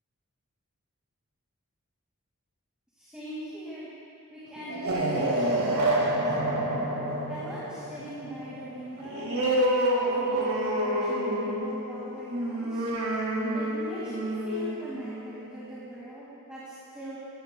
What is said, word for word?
Same here. We can't leave the house outside. I love sitting by the window and feeling the ocean wind off my nose. It makes me feel connected to the world, but still